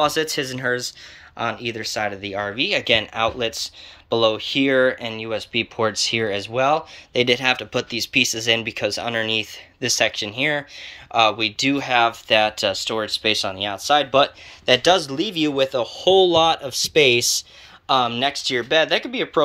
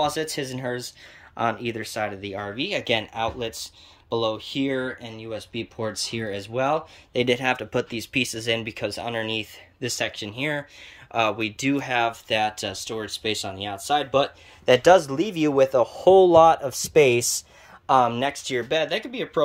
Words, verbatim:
closets, his and hers, on either side of the R V. Again, outlets below here and U S B ports here as well. They did have to put these pieces in because underneath this section here, uh, we do have that uh, storage space on the outside, but that does leave you with a whole lot of space um, next to your bed. That could be a pro